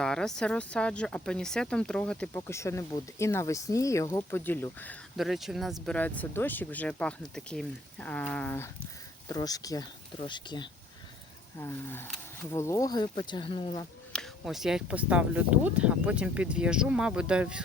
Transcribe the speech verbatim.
Зараз розсаджу, а панісетом трогати поки що не буду. І навесні його поділю. До речі, в нас збирається дощик, вже пахне таким а, трошки, трошки а, вологою потягнула. Ось я їх поставлю тут, а потім підв'яжу, мабуть,